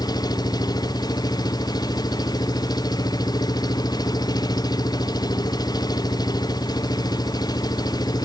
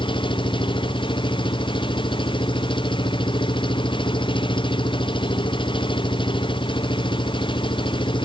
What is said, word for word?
(no speech)